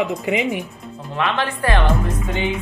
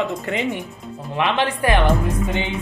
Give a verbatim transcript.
do creme. Vamos lá, Maristela? Um, dois, três.